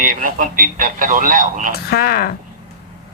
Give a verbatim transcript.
มันคนติดแต่กระโดดแล้วเนาะค่ะ